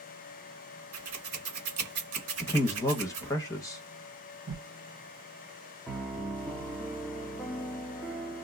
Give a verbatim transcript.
The king's love is precious.